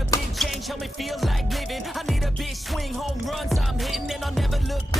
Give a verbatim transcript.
A big change, help me feel like living. I need a big swing, home runs I'm hitting, and I'll never look back.